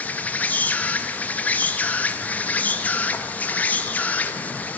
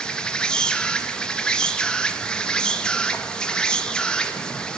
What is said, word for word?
(no speech)